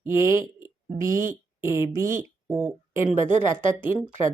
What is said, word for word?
ஏ B AB ஓ என்பது இரத்தத்தின் பிரதான